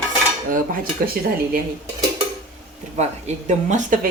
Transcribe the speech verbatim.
भाजी कशी झालेली आहे तर बघा एकदम मस्त